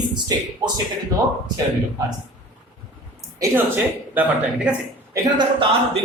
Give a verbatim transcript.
State ও স্টেটটা কিন্তু ছেড়ে দিল। আচ্ছা, এটা হচ্ছে ব্যাপারটা, ঠিক আছে। এখানে দেখো তার